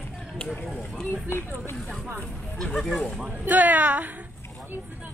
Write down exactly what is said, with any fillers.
意思一直有跟你讲话。有留给我吗？对啊。